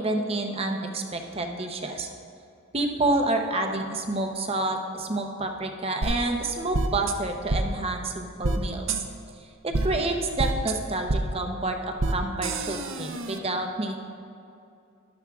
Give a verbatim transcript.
even in unexpected dishes. People are adding smoked salt, smoked paprika, and smoked butter to enhance simple meals. It creates that nostalgic comfort of campfire cooking without need